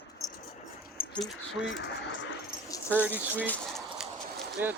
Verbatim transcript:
Sweet, sweet, pretty sweet. It's